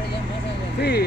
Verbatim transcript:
Sí.